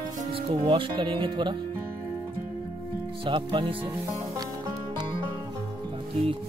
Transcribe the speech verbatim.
इसको वॉश करेंगे थोड़ा साफ पानी से ताकि